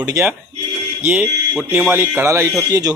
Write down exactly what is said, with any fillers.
उठ गया। ये फुटने वाली कड़ा लाइट होती है जो